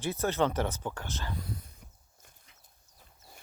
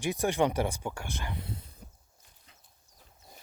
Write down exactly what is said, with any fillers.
I coś Wam teraz pokażę.